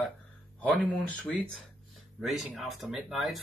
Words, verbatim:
Honeymoon Suite, Racing After Midnight